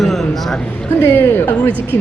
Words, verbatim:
살이. 근데 룰을 지키는